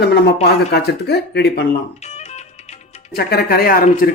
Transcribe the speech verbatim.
நம்ம பாக காய்ச்சறதுக்கு ரெடி பண்ணலாம். சக்கரை கரைய ஆரம்பிச்சிருக்கு.